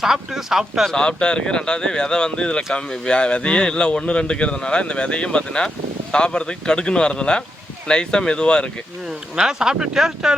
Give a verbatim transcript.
சாப்பிட்டு சாப்பிட்டா சாப்பிட்டா இருக்குது. ரெண்டாவது விதை வந்து இதில் கம்மி விதையே இல்லை, ஒன்று ரெண்டுக்கிறதுனால இந்த விதையும் பார்த்தீங்கன்னா சாப்பிட்றதுக்கு கடுக்குன்னு வரதில்ல, நைஸாக மெதுவாக இருக்குது. நான் சாப்பிட்டு டேஸ்ட்டாக